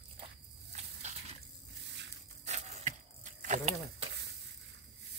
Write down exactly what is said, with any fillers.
Kiranya, Mas.